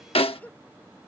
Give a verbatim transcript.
(no speech)